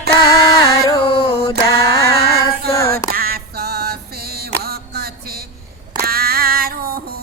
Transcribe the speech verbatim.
તારો દાસ